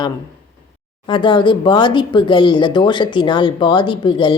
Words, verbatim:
அதாவது பாதிப்புகள், இந்த தோஷத்தினால் பாதிப்புகள்